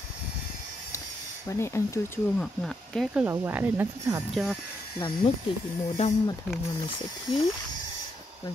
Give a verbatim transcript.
Quả này ăn chua chua ngọt ngọt. Các cái loại quả này nó thích hợp cho làm mứt thì mùa đông mà thường là mình sẽ thiếu.